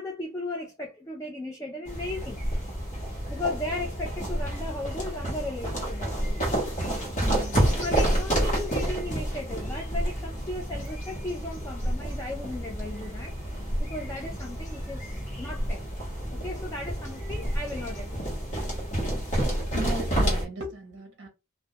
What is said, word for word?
the people who are expected to take initiative in many things, because they are expected to run the household, run the relationship. But it's not to take an initiative. But when it comes to your self-respect, please don't compromise. I wouldn't advise you that, because that is something which is not fair. Okay, so that is something I will not advise.